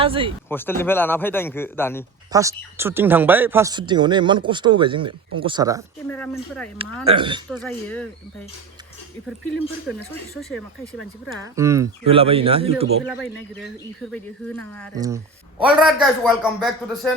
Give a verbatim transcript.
Hostel निफ्राय लाना फैदों आंखौ दानि फार्स्ट शुटिं थांबाय फार्स्ट शुटिंआवनो इमान खस्थ' होबाय जोंनो पंकज सारा केमेरामेनफोरा इमान खस्थ' जायो ओमफ्राय इफोर फिल्मफोरखौनो ससे ससे खायसे मानसिफोरा होलाबायोना इउट्युबाव होलाबायनो नागिरो इफोरबायदि होनाङा आरो Alright guys, welcome back to the channel.